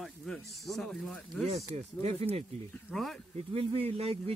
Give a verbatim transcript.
Like this, something like this. Yes, yes, definitely. Right? It will be like